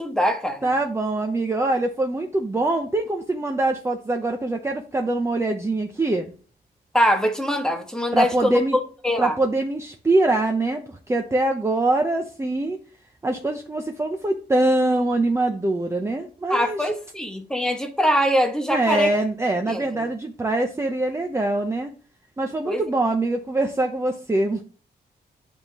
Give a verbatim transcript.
estudar, cara. Tá bom, amiga. Olha, foi muito bom. Tem como você me mandar as fotos agora que eu já quero ficar dando uma olhadinha aqui? Tá, vou te mandar, vou te mandar Para as que eu poder não me, coloquei para lá. poder me inspirar, né? Porque até agora, assim, as coisas que você falou não foi tão animadora, né? Ah, Mas, foi sim. Tem a de praia, do Jacaré é, é, na Carandiru. verdade, de praia seria legal, né? Mas foi Pois muito bom, amiga, conversar com você.